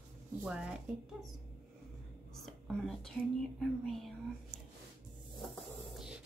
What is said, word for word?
what it does. So I'm gonna turn you around.